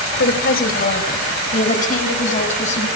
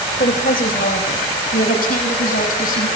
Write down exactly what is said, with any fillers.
for the pleasures of life, we have attained the results we seek